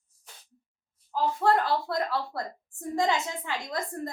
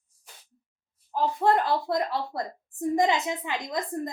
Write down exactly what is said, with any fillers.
offer offer offer सुंदर अशा साडीवर सुंदर